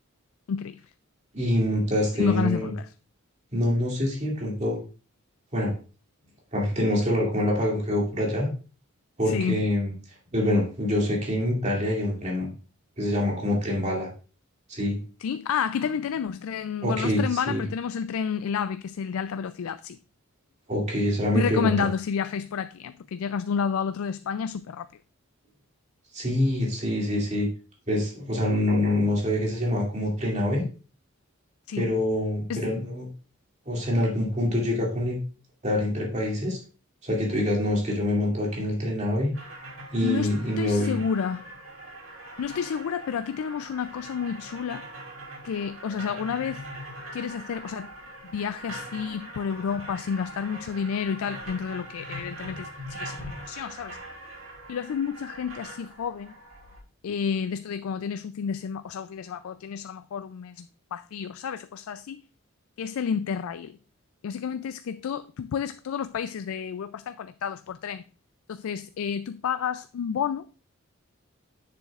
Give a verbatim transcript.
Increíble. Y entonces Tengo ganas de que volver. no, no sé si de pronto, bueno, ah, tenemos que hablar cómo el apagón quedó por allá, Sí, porque, pues bueno, yo sé que en Italia hay un tren que se llama como tren bala, ¿sí? sí. Ah, aquí también tenemos tren, Ok, bueno, no es tren bala, pero sí, tenemos el tren, el AVE, que es el de alta velocidad, sí. ok, esa era mi Muy recomendado pregunta. si viajáis por aquí, ¿eh? Porque llegas de un lado al otro de España súper rápido. Sí, sí, sí, sí, pues, o sea, no, no, no sabía que se llamaba como tren ave, Sí. pero, Es, pero, no, o sea, en algún punto llega a conectar entre países, o sea, que tú digas, no, es que yo me monto aquí en el tren ave no y, y estoy me voy. segura. No estoy segura, pero aquí tenemos una cosa muy chula que, o sea, si alguna vez quieres hacer, o sea, viaje así por Europa sin gastar mucho dinero y tal, dentro de lo que evidentemente sigue siendo una inversión, ¿sabes? Y lo hace mucha gente así joven, eh, de esto de cuando tienes un fin de semana, o sea, un fin de semana, cuando tienes a lo mejor un mes vacío, ¿sabes? O cosas así, que es el Interrail. Y básicamente es que todo, tú puedes, todos los países de Europa están conectados por tren. Entonces, eh, tú pagas un bono